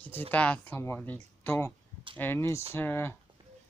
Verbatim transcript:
kita semua itu ini se